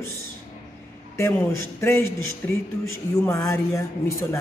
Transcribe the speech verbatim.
Temos três distritos e uma área missionária.